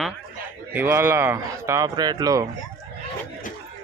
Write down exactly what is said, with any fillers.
ఇవాళ టాప్ రేట్లు